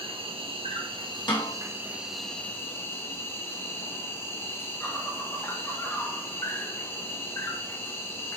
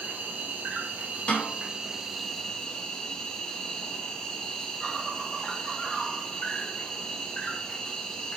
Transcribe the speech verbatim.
(no speech)